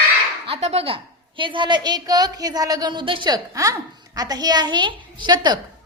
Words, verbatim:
आता बघा, हे झालं एकक, हे झालं गणू दशक. हा, आता हे आहे शतक.